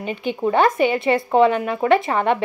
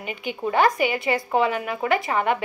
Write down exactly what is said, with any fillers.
అన్నిటికీ కూడా సేల్ చేసుకోవాలన్నా కూడా చాలా